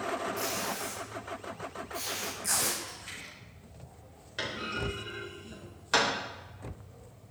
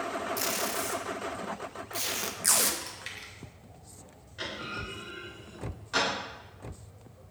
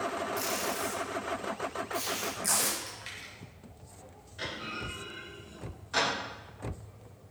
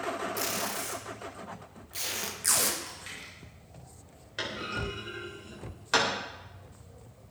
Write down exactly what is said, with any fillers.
(no speech)